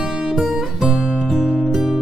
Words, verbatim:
(no speech)